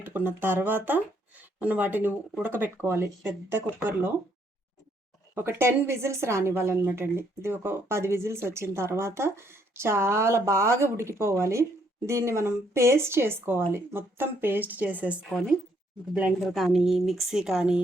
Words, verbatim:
పెట్టుకున్న తర్వాత మనం వాటిని ఉడకబెట్టుకోవాలి. పెద్ద కుక్కర్లో ఒక టెన్ విజిల్స్ రానివ్వాలన్నమాట అండి. ఇది ఒక పది విజిల్స్ వచ్చిన తర్వాత చాలా బాగా ఉడికిపోవాలి. దీన్ని మనం పేస్ట్ చేసుకోవాలి. మొత్తం పేస్ట్ చేసేసుకొని బ్లెండర్ కానీ మిక్సీ కానీ